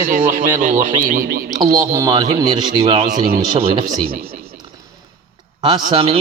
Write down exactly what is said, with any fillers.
الرحمن الرحيم اللهم ألهمني رشدي وأعوذني من شر نفسي.